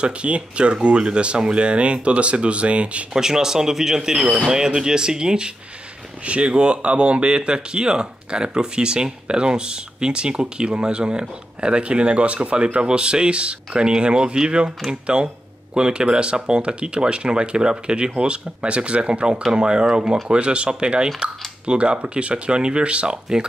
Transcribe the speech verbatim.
aqui. Que orgulho dessa mulher, hein? Toda seduzente. Continuação do vídeo anterior. Manhã do dia seguinte. Chegou a bombeta aqui, ó. Cara, é profício, hein? Pesa uns vinte e cinco quilos, mais ou menos. É daquele negócio que eu falei pra vocês. Caninho removível. Então, quando quebrar essa ponta aqui, que eu acho que não vai quebrar porque é de rosca. Mas se eu quiser comprar um cano maior, alguma coisa, é só pegar e plugar, porque isso aqui é universal. Vem